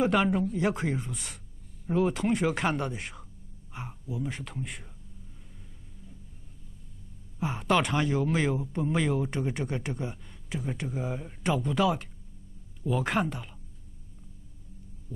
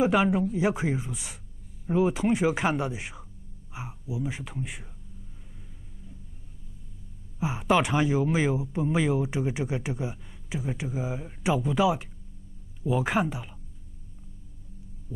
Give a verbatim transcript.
课当中也可以如此。如果同学看到的时候，啊，我们是同学，啊，道场有没有不没有这个这个这个这个这个照顾到的，我看到了。